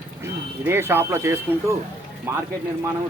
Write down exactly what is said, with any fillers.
ఇదే షాప్లో చేసుకుంటూ మార్కెట్ నిర్మాణం